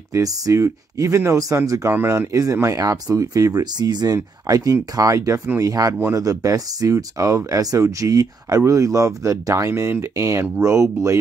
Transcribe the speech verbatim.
this suit. Even though Sons of Garmadon isn't my absolute favorite season, I think Kai definitely had one of the best suits of S O G. I really love the diamond and robe layer